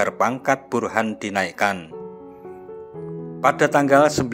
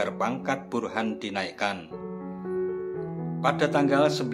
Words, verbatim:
pangkat Burhan dinaikkan. Pada tanggal